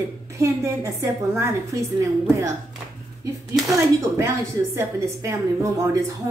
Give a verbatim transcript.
Pendant except for line increasing in wealth. You, you feel like you can balance yourself in this family room or this home.